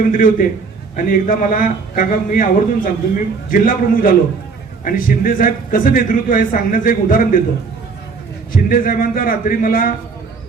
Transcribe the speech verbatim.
मुख्यमंत्री होते आणि एकदा मला काका मी आवर्जून सांगतो, मी जिल्हा प्रमुख झालो आणि शिंदे साहेब कसं नेतृत्व आहे सांगण्याचं एक उदाहरण देतो. शिंदे साहेबांचा रात्री मला